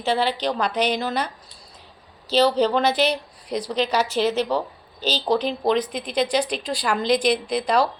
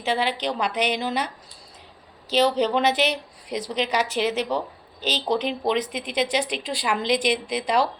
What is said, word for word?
চিন্তাধারা কেউ মাথায় এনো না, কেউ ভেবো না যে ফেসবুকের কাজ ছেড়ে দেব। এই কঠিন পরিস্থিতিটা জাস্ট একটু সামলে যেতে দাও।